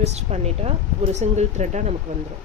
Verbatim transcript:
Twist பண்ணிட்டா ஒரு single த்ரெட்டாக நமக்கு வந்துடும்.